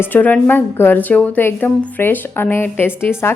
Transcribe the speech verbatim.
રેસ્ટોરન્ટમાં ઘર જેવું તો એકદમ ફ્રેશ અને ટેસ્ટી શાક